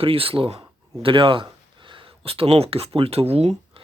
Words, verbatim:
крісло для установки в пультову.